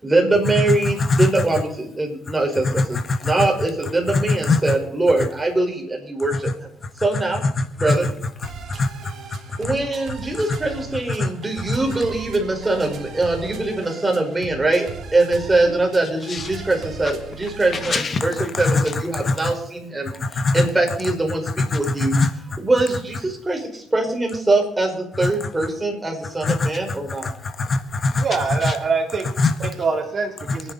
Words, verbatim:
Then the Mary, then the well, no, it says, it says now it says then the man said, "Lord, I believe," and he worshipped him. So now, brother, when Jesus Christ was saying, "Do you believe in the Son of uh, Do you believe in the Son of Man?" Right, and it says, and after that, Jesus Christ said, Jesus Christ, verse thirty-seven says, "You have now seen him. In fact, he is the one speaking with you." Was Jesus Christ expressing himself as the third person, as the Son of Man, or not? Yeah, and I, and I think it makes a lot of sense because